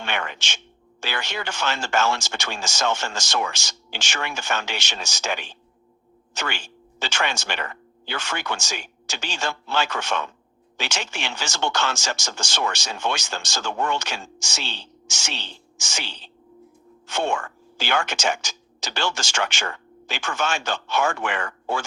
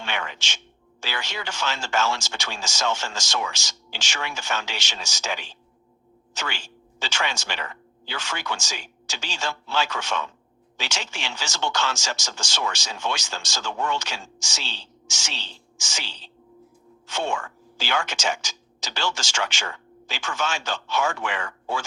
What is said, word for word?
marriage. They are here to find the balance between the self and the source, ensuring the foundation is steady. three. The transmitter, your frequency, to be the microphone. They take the invisible concepts of the source and voice them so the world can see, see, see. four. The architect, to build the structure. They provide the hardware or the